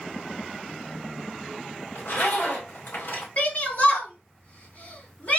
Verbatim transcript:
Leave me alone! Leave